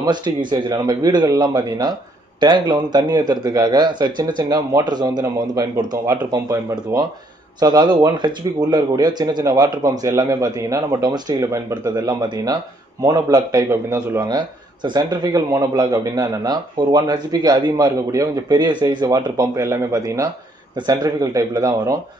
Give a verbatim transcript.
Domestic யூசேஜில் நம்ம வீடுகள்லாம் பார்த்தீங்கன்னா டேங்க்கில் வந்து தண்ணி ஏற்றுறதுக்காக சின்ன சின்ன மோட்டர்ஸ் வந்து நம்ம வந்து பயன்படுத்துவோம், வாட்டர் பம்ப் பயன்படுத்துவோம். ஸோ அதாவது ஒன் ஹெச்பிக்கு உள்ளே இருக்கக்கூடிய சின்ன சின்ன வாட்டர் பம்ப்ஸ் எல்லாமே பார்த்தீங்கன்னா நம்ம டொமஸ்டிக்கில் பயன்படுத்துறது எல்லாம் பார்த்தீங்கன்னா மோனோபிளாக் டைப் அப்படின்னு தான் சொல்லுவாங்க. ஸோ சென்ட்ரிஃபிகல் மோனோபிளாக் அப்படின்னா என்னன்னா ஒரு ஒன் ஹெச்பிக்கு அதிகமாக இருக்கக்கூடிய கொஞ்சம் பெரிய சைஸ் வாட்டர் பம்ப் எல்லாமே பார்த்தீங்கன்னா இந்த சென்ட்ரிஃபிகல் டைப்பில் தான் வரும்.